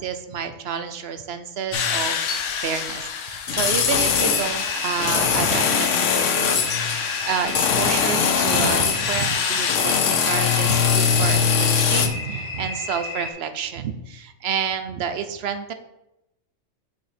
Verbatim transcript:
this might challenge your senses of fairness. So even if you don't uh, have uh, exposure to different views, encourages deeper thinking and self-reflection, and uh, it strengthens